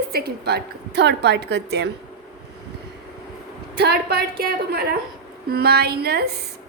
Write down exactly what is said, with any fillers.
Second part third part करते हैं। Third part क्या है अब हमारा, माइनस